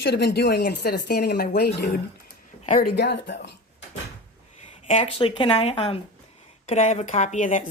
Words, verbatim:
should have been doing instead of standing in my way, dude. I already got it, though. Actually, can I, um, could I have a copy of that